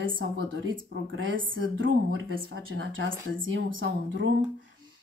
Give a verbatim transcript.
sau vă doriți progres, drumuri veți face în această zi sau un drum